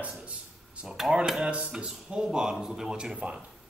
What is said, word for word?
S is. So R to S, this whole bottom is what they want you to find.